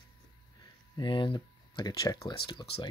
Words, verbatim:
And like a checklist, it looks like.